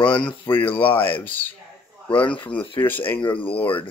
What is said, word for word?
Run for your lives. Run from the fierce anger of the Lord.